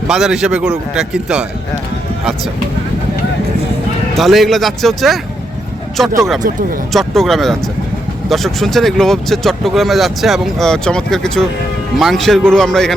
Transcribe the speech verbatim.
বাজার হিসেবে গরুটা কিনতে হয়। আচ্ছা, তাহলে এগুলো যাচ্ছে হচ্ছে চট্টগ্রামে চট্টগ্রামে যাচ্ছে। দর্শক শুনছেন, এগুলো হচ্ছে চট্টগ্রামে যাচ্ছে এবং চমৎকার কিছু মাংসের গরু আমরা এখানে